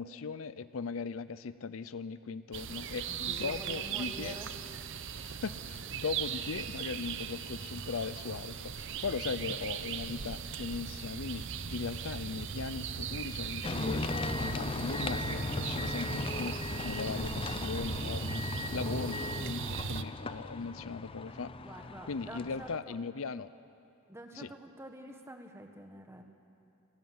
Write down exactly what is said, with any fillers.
e poi magari la casetta dei sogni qui intorno e dopodiché dopodiché magari mi posso concentrare su altro. Poi lo sai che ho una vita pienissima, quindi in realtà i miei piani futuri sono di nulla c'è sempre più lavoro, come ho menzionato poco fa. Guarda, quindi in realtà il mio piano da un certo sì. punto di vista mi fai tenere